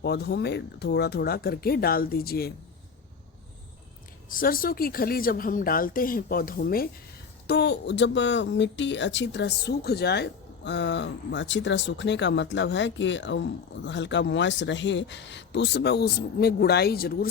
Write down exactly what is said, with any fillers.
पौधों में थोड़ा थोड़ा करके डाल दीजिए। सरसों की खली जब हम डालते हैं पौधों में, तो जब मिट्टी अच्छी तरह सूख जाए, अच्छी तरह सूखने का मतलब है कि हल्का मॉइस्ट रहे, तो उसमें उसमें गुड़ाई ज़रूर